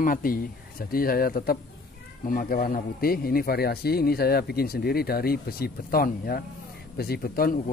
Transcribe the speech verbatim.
mati. Jadi saya tetap memakai warna putih. Ini variasi, ini saya bikin sendiri dari besi beton ya. Besi beton ukuran